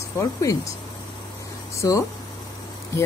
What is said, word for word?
for quince. So